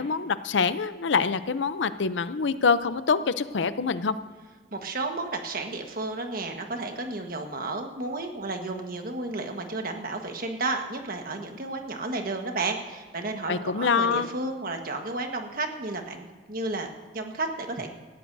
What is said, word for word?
cái món đặc sản á, nó lại là cái món mà tiềm ẩn nguy cơ không có tốt cho sức khỏe của mình không? Một số món đặc sản địa phương đó nghe, nó có thể có nhiều dầu mỡ, muối hoặc là dùng nhiều cái nguyên liệu mà chưa đảm bảo vệ sinh đó, nhất là ở những cái quán nhỏ lề đường đó bạn. Bạn nên hỏi Vậy cũng rõ người địa lo. phương hoặc là chọn cái quán đông khách như là bạn như là đông khách để có thể